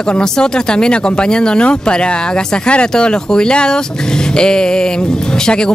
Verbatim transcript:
Con nosotros también acompañándonos para agasajar a todos los jubilados, eh, ya que